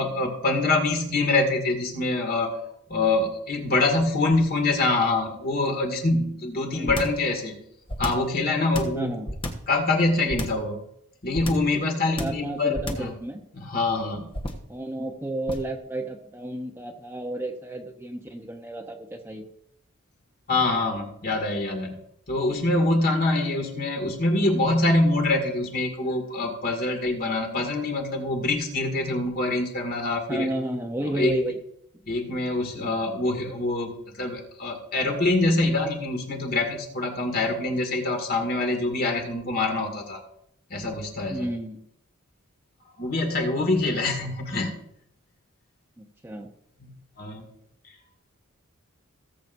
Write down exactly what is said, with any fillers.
पंद्रह बीस गेम रहते थे जिसमें अ, अ, एक बड़ा सा फोन फोन जैसा, हाँ वो जिसमें दो तीन बटन के ऐसे, हाँ वो खेला है ना वो, वो हाँ का, काफी अच्छा गेम था वो। लेकिन वो मेरे पास था, लेकिन चार एक पांच बार, बटन थे हाँ उसमें, हाँ हाँ on off, left right up down का था, और एक शायद गेम चेंज करने का था, कुछ ऐसा ही। हाँ हाँ, याद है याद है। तो उसमें वो था ना, ये उसमें उसमें भी ये बहुत सारे मोड रहते थे उसमें। एक वो पजल टाइप बनाना, पजल नहीं मतलब वो ब्रिक्स गिरते थे उनको अरेंज करना था। हाँ फिर हाँ हाँ हाँ, वही वही वही एक वही। एक में उस अ, वो वो मतलब एरोप्लेन जैसा ही था, लेकिन उसमें तो ग्राफिक्स थोड़ा कम था, एरोप्लेन जैसा ही था, और सामने वाले जो भी आ रहे थे उनको मारना होता था। ऐसा कुछ था ऐसा। हम्म। वो भी अच्छा है, वो भी खेला है। अच्छा। हाँ।